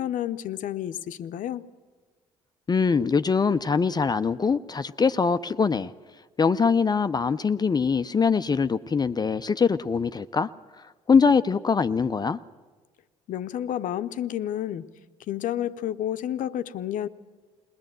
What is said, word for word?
특별한 증상이 있으신가요? 음, 요즘 잠이 잘 안 오고 자주 깨서 피곤해. 명상이나 마음 챙김이 수면의 질을 높이는데 실제로 도움이 될까? 혼자 해도 효과가 있는 거야? 명상과 마음 챙김은 긴장을 풀고 생각을 정리하는